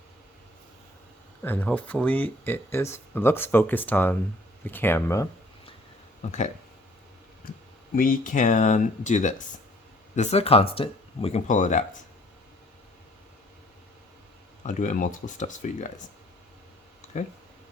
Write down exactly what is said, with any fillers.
And hopefully it is it looks focused on the camera. Okay. We can do this. This is a constant. We can pull it out. I'll do it in multiple steps for you guys. Okay?